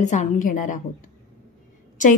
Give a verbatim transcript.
जाणून घेणार आहोत.